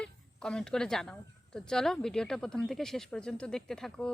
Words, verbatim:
Comment করে জানাও। তো চলো ভিডিওটা প্রথম থেকে শেষ পর্যন্ত দেখতে থাকো।